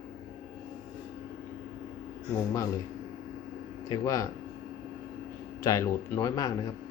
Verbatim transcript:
งงมากเลยแสดงว่าจ่ายโหลดน้อยมากนะครับ